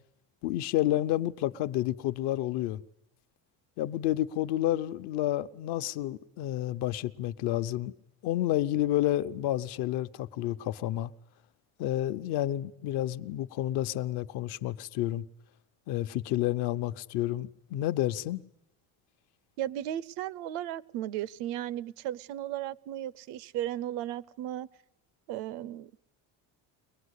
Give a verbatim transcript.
bu iş yerlerinde mutlaka dedikodular oluyor. Ya bu dedikodularla nasıl e, baş etmek lazım? Onunla ilgili böyle bazı şeyler takılıyor kafama. E, yani biraz bu konuda seninle konuşmak istiyorum. E, fikirlerini almak istiyorum. Ne dersin? Ya bireysel olarak mı diyorsun? Yani bir çalışan olarak mı yoksa işveren olarak mı? Ee,